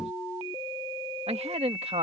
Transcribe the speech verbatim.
I hadn't